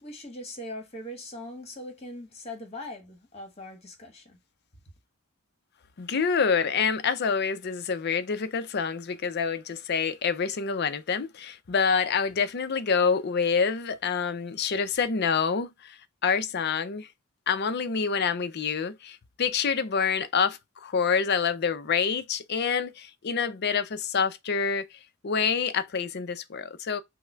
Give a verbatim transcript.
we should just say our favorite song so we can set the vibe of our discussion. Good. And as always, this is a very difficult songs because I would just say every single one of them. But I would definitely go with um, Should Have Said No, our song, I'm Only Me When I'm With You, Picture to Burn, of course, I love the rage, and in a bit of a softer way, A Place in This World. So